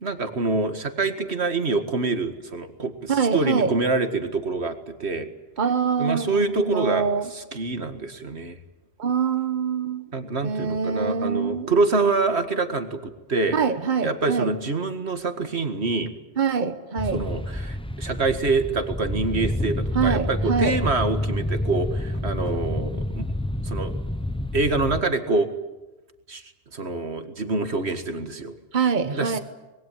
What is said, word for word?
なんかこの社会的な意味を込める、そのこはストーリーに込いはい。められているところがあってて、まああそういうところが好あ、きなんですよね。あなん、なあ、んていうのかな、あの、え黒澤明監督って、はい、はい、やっぱりそのはい。自分の作品に、はい、はい。その、社会性だとか人間性だとか、やっぱりはい、こうテーはい。マを決めて、こう、あの、その映画の中でこう、その自分を表現してるんですよ。はい、だはい。